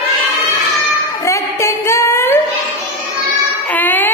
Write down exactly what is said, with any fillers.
rectangle